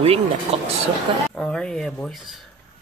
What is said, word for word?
Doing the cocksucker. Alright, yeah, boys.